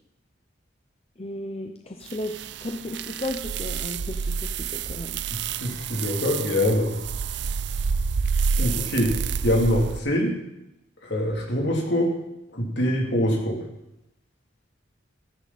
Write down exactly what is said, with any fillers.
Hm, kannst du vielleicht, kannst du, ich glaube, das wäre ein fünfzig fünfzig bitte haben. Ja, gerne. Okay, wir haben noch C, äh, Stroboskop und D, Horoskop.